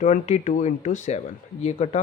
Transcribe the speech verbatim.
twenty two into seven, ये कटा